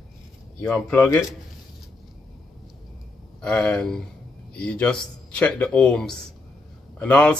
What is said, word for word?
You unplug it and you just check the ohms, and also